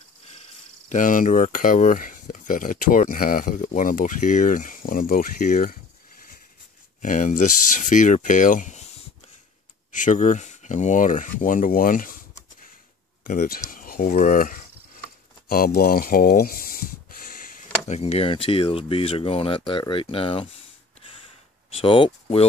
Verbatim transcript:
down under our cover. I've got, I tore it in half. I've got one about here and one about here. And this feeder pail, sugar and water, one to one. Got it over our oblong hole. I can guarantee you those bees are going at that right now. So we'll